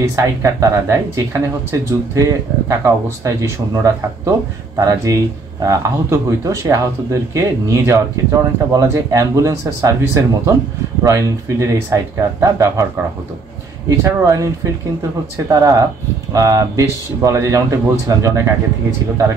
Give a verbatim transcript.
এই side card তারা দেয়, যেখানে হচ্ছে যুদ্ধে থাকা অবস্থায় যে সৈন্যরা থাকতো তারা যেই আহত হইতো সেই আহতদেরকে নিয়ে যাওয়ার ক্ষেত্রে অনেকটা বলা যায় অ্যাম্বুলেন্সের সার্ভিসের মতন রয়্যাল এনফিল্ডের এই সাইড কারটা ব্যবহার করা হতো। এছাড়াও রয়্যাল এনফিল্ড কিন্তু হচ্ছে তারা বেশ বলা যায় যেমনটা বলছিলাম যে অনেক আগে থেকে ছিল, তারা